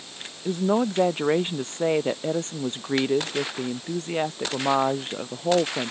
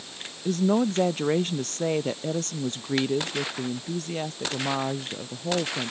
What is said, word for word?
It is no exaggeration to say that Edison was greeted with the enthusiastic homage of the whole French